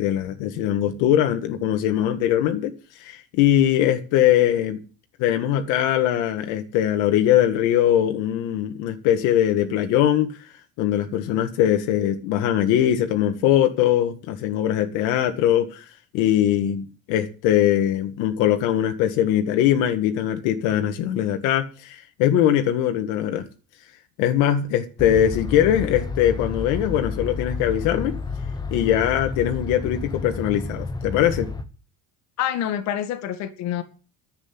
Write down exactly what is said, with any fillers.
de la de Ciudad Angostura, antes, como se llamaba anteriormente. Y este, tenemos acá a la, este, a la orilla del río un- una especie de, de playón donde las personas se, se bajan allí, se toman fotos, hacen obras de teatro y este, un- colocan una especie de mini tarima, invitan artistas nacionales de acá. Es muy bonito, es muy bonito, la verdad. Es más, este, si quieres, este, cuando vengas, bueno, solo tienes que avisarme y ya tienes un guía turístico personalizado. ¿Te parece? Ay, no, me parece perfecto y no.